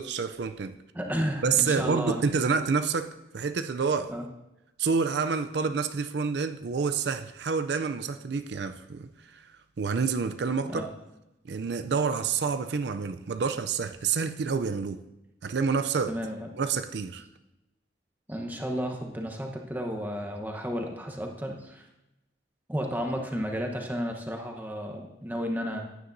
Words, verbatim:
شغال فرونت اند. بس ان شاء برضو انت الله. زنقت نفسك في حته اللي هو اه سوق العمل طالب ناس كتير فرونت اند وهو السهل. حاول دايما، نصيحتي ليك يعني في- وهننزل ونتكلم اكتر، اه ان دور على الصعب فين واعمله، ما تدورش على السهل. السهل كتير قوي بيعملوه، هتلاقي منافسه تمام يا فندم. منافسه كتير. ان شاء الله اخد بنصيحتك كده و- واحاول ابحث اكتر واتعمق في المجالات، عشان انا بصراحة ناوي ان انا